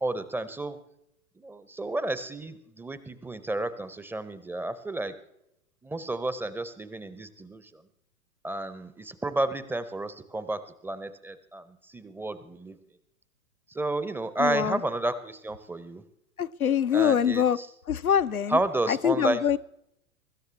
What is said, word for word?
all the time. So, you know, so when I see the way people interact on social media, I feel like most of us are just living in this delusion. And it's probably time for us to come back to planet Earth and see the world we live in. So, you know, I have Wow. another question for you, Okay, and go on. But it's before then, how does I think I'm online going.